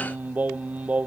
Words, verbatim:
bom bom